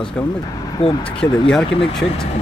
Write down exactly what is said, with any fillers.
Kum tıkalı. Yer kemek şey tıkım.